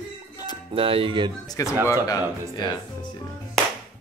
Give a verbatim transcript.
Nah, you're good. Let's get some work done. Yeah.